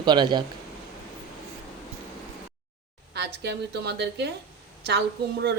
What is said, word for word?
করা যাক। আজকে আমি তোমাদেরকে চাল কুমড়োর